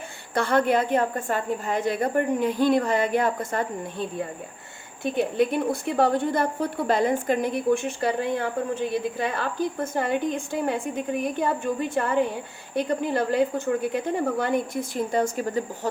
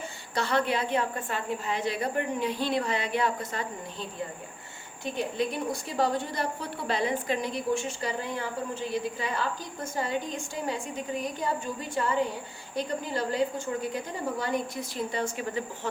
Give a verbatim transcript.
कहा गया कि आपका साथ निभाया जाएगा, पर नहीं निभाया गया, आपका साथ नहीं दिया गया, ठीक है। लेकिन उसके बावजूद आप खुद को बैलेंस करने की कोशिश कर रहे हैं। यहाँ पर मुझे ये दिख रहा है आपकी एक पर्सनैलिटी इस टाइम ऐसी दिख रही है कि आप जो भी चाह रहे हैं, एक अपनी लव लाइफ को छोड़ के, कहते हैं ना भगवान एक चीज़ छीनता है उसके बदले बहुत